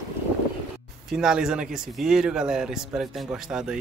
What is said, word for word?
Finalizando aqui esse vídeo, galera, espero que tenham gostado aí.